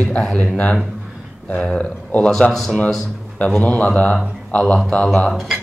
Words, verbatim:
əhlindən e, olacaqsınız və bununla da Allah Taala